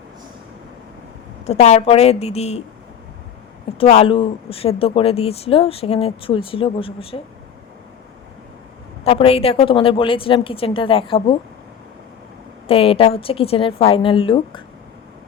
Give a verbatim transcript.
তো তারপরে দিদি একটু আলু সেদ্ধ করে দিয়েছিল, সেখানে ছুলছিল বসে বসে। তারপরে এই দেখো, তোমাদের বলেছিলাম কিচেনটা দেখাবো, তো এটা হচ্ছে কিচেনের ফাইনাল লুক।